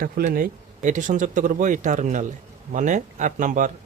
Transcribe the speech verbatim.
আরেকটা খুলে নেই, এটি সংযুক্ত করব এই টার্মিনালে, মানে আট নাম্বার